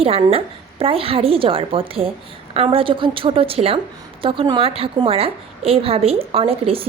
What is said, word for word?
রান্না প্রায় হারিয়ে যাওয়ার পথে। আমরা যখন ছোট ছিলাম তখন মা ঠাকুমারা এইভাবেই অনেক রেসিপি